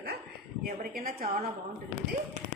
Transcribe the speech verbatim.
ఎవరికైనా చాలా బాగుంటుంది ఇది.